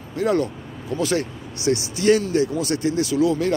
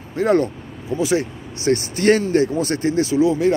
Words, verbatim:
Míralo, cómo se, se extiende, cómo se extiende su luz, mira.